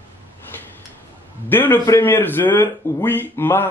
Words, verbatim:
Dès les premières heures, oui, ma